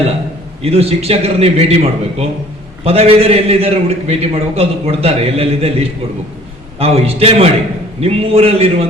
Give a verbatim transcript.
ಇದು ಶಿಕ್ಷಕರು ನೀವು ಭೇಟಿ ಮಾಡಬೇಕು, ಪದವೀಧರು ಎಲ್ಲಿದ್ದಾರೆ ಹುಡುಕಿ ಭೇಟಿ ಮಾಡಬೇಕು, ಅದು ಕೊಡ್ತಾರೆ, ಎಲ್ಲೆಲ್ಲಿದೆ ಲಿಸ್ಟ್ ಕೊಡ್ಬೇಕು. ನಾವು ಇಷ್ಟೇ ಮಾಡಿ ನಿಮ್ಮೂರಲ್ಲಿರುವಂತ